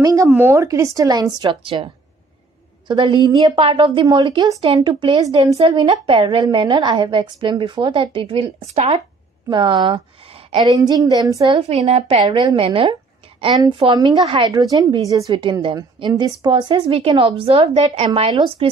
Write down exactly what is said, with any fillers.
Becoming a more crystalline structure. So the linear part of the molecules tend to place themselves in a parallel manner. I have explained before that it will start uh, arranging themselves in a parallel manner and forming a hydrogen bridges between them. In this process, we can observe that amylose crystals